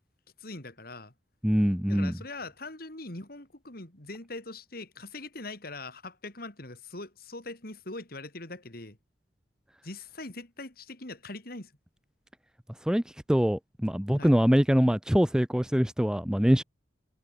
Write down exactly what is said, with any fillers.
きついんだから、うんだからそれは単純に日本国民全体として稼げてないからはっぴゃくまんっていうのがすごい相対的にすごいって言われてるだけで、実際絶対値的には足りてないんですよ。まあそれ聞くと、まあ、僕のアメリカのまあ超成功してる人は、まあ、年収